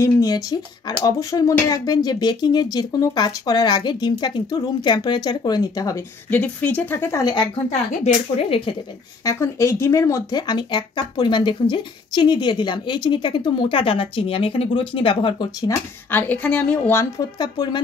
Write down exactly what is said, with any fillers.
ডিম নিয়েছি। আর অবশ্যই মনে রাখবেন যে বেকিংয়ের যে কোনো কাজ করার আগে ডিমটা কিন্তু রুম টেম্পারেচার করে নিতে হবে। যদি ফ্রিজে থাকে তাহলে এক ঘন্টা আগে বের করে রেখে দেবেন। এখন এই ডিমের মধ্যে আমি এক কাপ পরিমাণ দেখুন যে চিনি দিয়ে দিলাম। এই চিনিটা কিন্তু মোটা দানার চিনি, আমি এখানে গুঁড়ো চিনি ব্যবহার করছি না। আর এখানে আমি ওয়ান ফোর্থ কাপ পরিমাণ